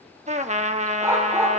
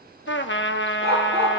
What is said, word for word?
(no speech)